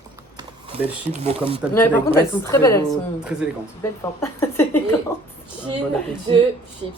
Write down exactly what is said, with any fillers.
Belle chips, bon comme t'as dit. Par contre, elles sont très belles, elles sont très élégantes. Belle forme. C'est élégant. Une chine de chips.